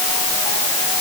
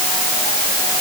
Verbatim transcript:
(no speech)